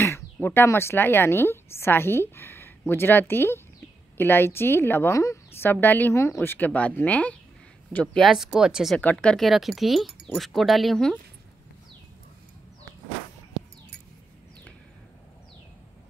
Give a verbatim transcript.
गोटा मसाला यानी शाही, गुजराती, इलायची, लवंग सब डाली हूँ। उसके बाद में जो प्याज को अच्छे से कट करके रखी थी उसको डाली हूँ।